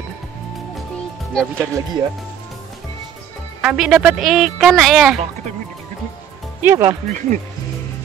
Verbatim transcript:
Ya, Abi cari lagi ya. Abi dapat ikan nak ya? Oh, kita digigit nih. Iya kok.